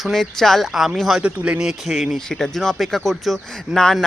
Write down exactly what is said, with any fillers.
রেশনের চাল আমি হয়তো তুলে নিয়ে খেয়ে নিই, সেটার জন্য অপেক্ষা করছো? না না